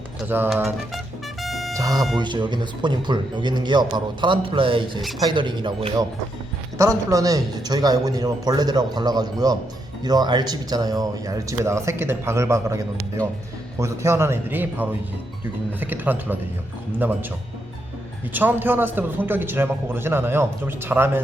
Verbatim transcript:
짜잔. 자, 보이시죠? 여기는 스포닝 풀. 여기 있는 게요, 바로 타란툴라의 이제 스파이더링이라고 해요. 타란툴라는 이제 저희가 알고 있는 이런 벌레들하고 달라가지고요, 이런 알집 있잖아요. 이 알집에다가 새끼들 바글바글하게 놓는데요, 거기서 태어난 애들이 바로 이제 여기 있는 새끼 타란툴라들이에요. 겁나 많죠. 이 처음 태어났을 때부터 성격이 지랄 많고 그러진 않아요. 조금씩 자라면